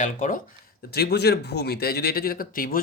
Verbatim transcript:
খেয়াল করো ত্রিভুজের ভূমিতে যদি এটা যদি একটা ত্রিভুজ